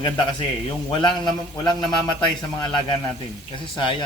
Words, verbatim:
Ganda kasi yung walang walang namamatay sa mga alaga natin kasi sayang.